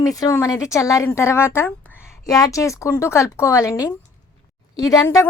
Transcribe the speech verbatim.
మిశ్రమం అనేది చల్లారిన తర్వాత యాడ్ చేసుకుంటూ కలుపుకోవాలండి. ఇదంతా